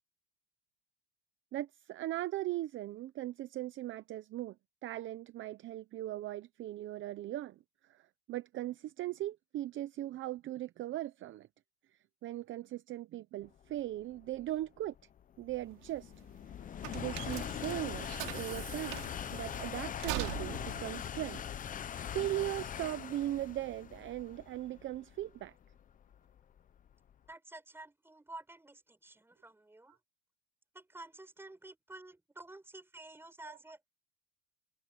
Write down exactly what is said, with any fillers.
That's another reason consistency matters more. Talent might help you avoid failure early on, but consistency teaches you how to recover from it. When consistent people fail, they don't quit, they adjust. They keep showing up over time. That adaptability becomes strength. Failure stops being a dead end and becomes feedback. That's such an important distinction from you. Like consistent people don't see failures as a